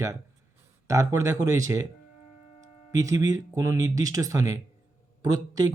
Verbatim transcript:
তারপর দেখো রয়েছে পৃথিবীর কোনো নির্দিষ্ট স্থানে প্রত্যেক